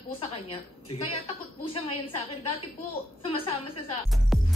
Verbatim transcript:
po sa kanya. Sige. Kaya takot po siya ngayon sa akin. Dati po, sumasama siya sa